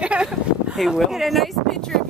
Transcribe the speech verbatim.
He will. Get a nice picture of you.